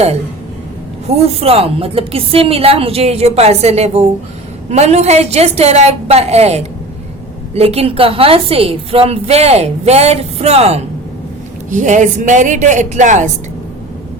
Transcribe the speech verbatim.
Who from मतलब किससे मिला मुझे जो पार्सल है वो। Manu has just arrived by air, लेकिन कहाँ से? From where, where from. He has married at last,